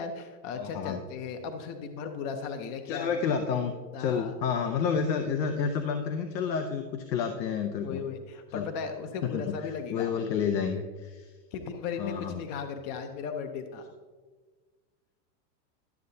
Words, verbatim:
अ, चल हाँ चलते हैं, अब उसे दिन भर बुरा-सा लगेगा कि चल यार मैं खिलाता हूँ चल। हाँ, हाँ हाँ, मतलब ऐसा ऐसा ऐसा प्लान करेंगे, चल आज कुछ खिलाते हैं तेरे को। वही वही। और चल। पता है उसे बुरा-सा भी वही लगेगा बोल के ले जाएंगे। कि दिन भर इनने कुछ नहीं हाँ। कहा करके आज मेरा बर्थडे था।